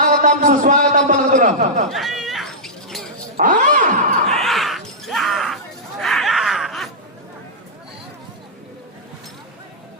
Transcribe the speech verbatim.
స్వాగతం సుస్వాగతం పలుకుతున్నాం.